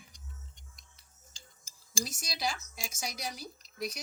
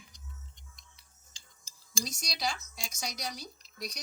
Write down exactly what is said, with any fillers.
মিশিয়ে এটা এক সাইডে আমি রেখে